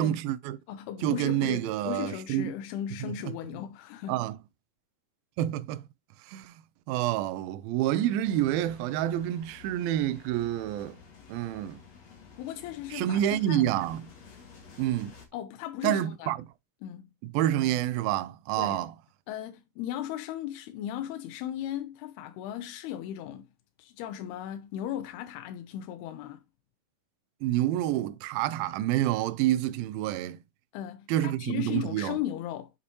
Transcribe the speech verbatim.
生吃，哦，就跟那不是不是不是个生吃生生吃蜗牛。啊。哦，我一直以为好家伙就跟吃那个嗯不过确实是生烟一把生看起来，样，嗯，哦，它不是但是把生的，嗯。不是生烟是吧？对，啊，呃，你要说生是你要说起生腌，它法国是有一种叫什么牛肉塔塔，你听说过吗？牛肉塔塔没有，第一次听说，哎，呃，这是个什么它其实是一种生东西哟？牛肉，